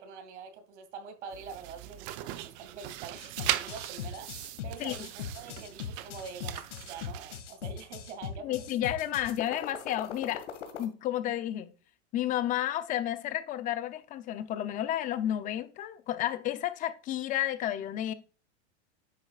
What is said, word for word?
con una amiga de que pues está muy padre y la verdad me gusta, me gusta la primera, pero sí. De que dices como de, bueno, ya no, o sea, ya, ya, ya. Sí, ya es demasiado, ya es demasiado. Mira, como te dije, mi mamá, o sea, me hace recordar varias canciones, por lo menos la de los noventa, esa Shakira de cabello negro,